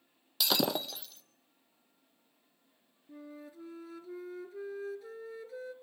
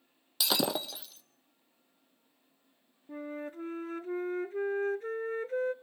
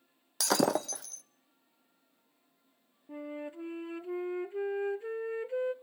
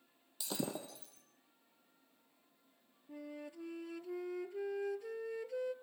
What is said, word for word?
(no speech)